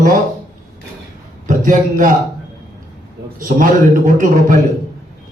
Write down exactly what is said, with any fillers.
ప్రత్యేకంగా సుమారు రెండు కోట్ల రూపాయలు